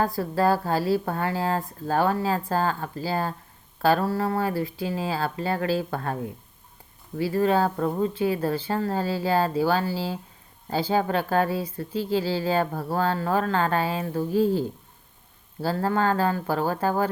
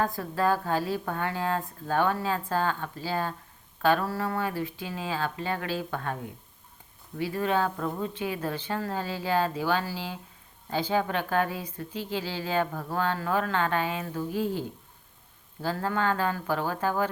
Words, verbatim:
सुद्धा खाली पाहण्यास लावण्याचा आपल्या कारुण्यमय दृष्टीने आपल्याकडे पाहावे. विदुरा, प्रभूचे दर्शन झालेल्या देवांनी अशा प्रकारे स्तुती केलेल्या भगवान नर नारायण दोघेही गंधमादन पर्वतावर